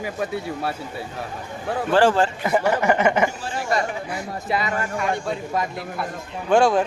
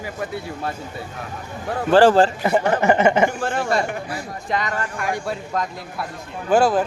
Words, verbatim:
પતી ગયું માસીન થઈ. બરોબર બરોબર બરોબર ચાર વાર થાળી ભરી ભાત લઈને ખાધું. બરોબર.